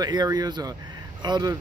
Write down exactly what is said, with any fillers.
areas or other